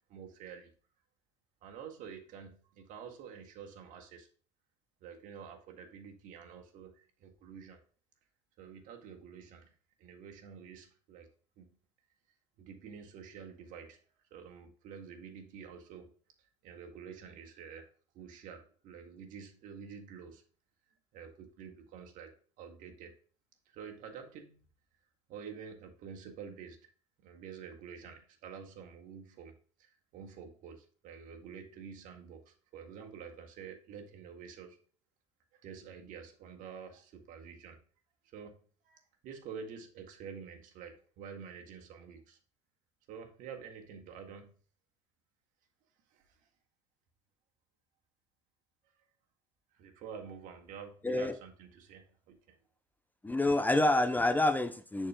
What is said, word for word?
move fairly. And also it can it can also ensure some access, like you know affordability and also inclusion. So without regulation, innovation risk like deepening social divide. So um, flexibility also in regulation is uh, crucial. Like rigid rigid laws uh, quickly becomes like outdated. So it adapted or even a principle based uh, based regulation allows some room for room for growth, like regulatory sandbox. For example, I can say let innovators test ideas under supervision. So this encourages experiments like while managing some risks. So do you have anything to add on? Before I move on, do you have, do you have Yeah, something to say? Okay. no, I don't. No, I don't have anything to